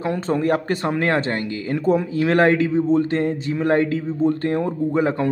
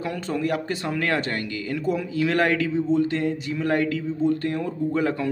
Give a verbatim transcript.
Accounts होंगे आपके सामने आ जाएंगे। इनको हम ईमेल आईडी भी बोलते हैं, जीमेल आईडी भी बोलते हैं और गूगल अकाउंट